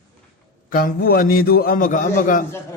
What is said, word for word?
Kangbu ani du amaga amaga